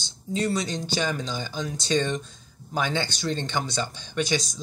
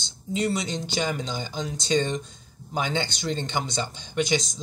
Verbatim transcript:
New Moon in Gemini until my next reading comes up, which is